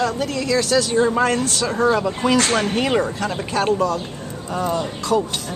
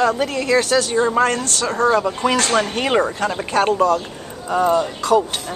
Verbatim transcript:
Uh, Lydia here says he reminds her of a Queensland heeler, kind of a cattle dog uh, coat.